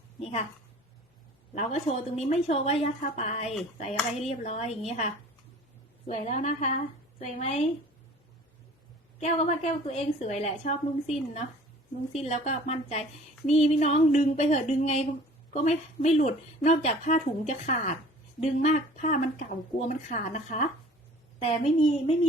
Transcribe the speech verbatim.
นี่ค่ะเราก็โชว์ตรงนี้ไม่โชว์ว่ายัดเข้าไปใส่อะไรเรียบร้อยอย่างนี้ค่ะสวยแล้วนะคะสวยไหมแก้วก็ว่าแก้วตัวเองสวยแหละชอบนุ่งสิ้นเนาะนุ่งสิ้นแล้วก็มั่นใจนี่พี่น้องดึงไปเถอะดึงไงก็ไม่ไม่หลุดนอกจากผ้าถุงจะขาดดึงมากผ้ามันเก่ากลัวมันขาดนะคะแต่ไม่มีไม่มี